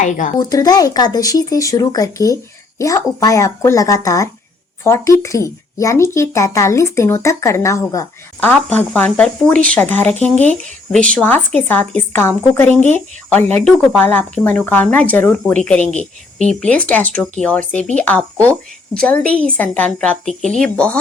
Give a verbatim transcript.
आएगा। पुत्रदा एकादशी से शुरू करके यह उपाय आपको लगातार तैंतालीस यानी कि तैतालीस दिनों तक करना होगा। आप भगवान पर पूरी श्रद्धा रखेंगे, विश्वास के साथ इस काम को करेंगे और लड्डू गोपाल आपकी मनोकामना जरूर पूरी करेंगे। बी प्लेस्ड एस्ट्रो की ओर से भी आपको जल्दी ही संतान प्राप्ति के लिए बहुत